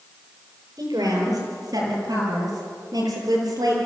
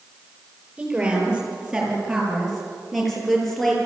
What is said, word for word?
grams, seven coppers, makes a good slate